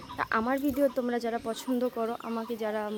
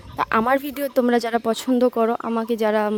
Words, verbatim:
তা আমার ভিডিও তোমরা যারা পছন্দ করো, আমাকে যারা